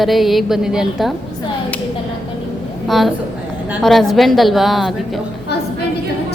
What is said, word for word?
ಹೇಗೆ ಬಂದಿದೆ ಅಂತ. ಅವ್ರ ಹಸ್ಬೆಂಡ್ ಅಲ್ವಾ, ಅದಕ್ಕೆ